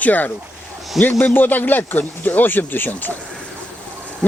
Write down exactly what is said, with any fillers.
ciarów. Niechby było tak lekko, osiem tysięcy.